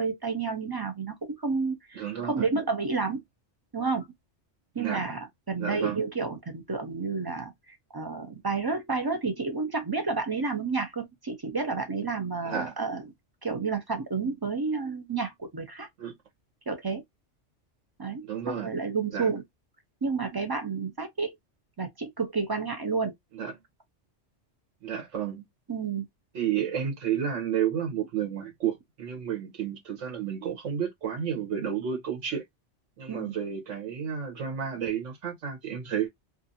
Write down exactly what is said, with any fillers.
tay nheo như nào thì nó cũng không không đến mức ầm ĩ lắm, đúng không? Nhưng dạ. mà gần dạ, đây vâng. những kiểu thần tượng như là uh, Virus, Virus thì chị cũng chẳng biết là bạn ấy làm âm nhạc cơ, chị chỉ biết là bạn ấy làm uh, dạ. uh, kiểu như là phản ứng với uh, nhạc của người khác, ừ. kiểu thế. Đấy, đúng rồi. rồi lại rung dạ. xùm. Nhưng mà cái bạn sách ấy là chị cực kỳ quan ngại luôn. Dạ, dạ vâng. Ừ. Thì em thấy là nếu là một người ngoài cuộc như mình thì thực ra là mình cũng không biết quá nhiều về đầu đuôi câu chuyện. Nhưng ừ. mà về cái drama đấy nó phát ra thì em thấy